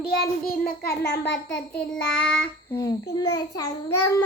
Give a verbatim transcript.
കാണാൻ പറ്റത്തില്ല. പിന്നെ ചങ്ക